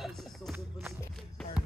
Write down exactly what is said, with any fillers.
This is so good for the